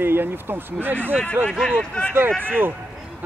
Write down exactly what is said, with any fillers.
Я не в том смысле. Сразу голову отпускает, все.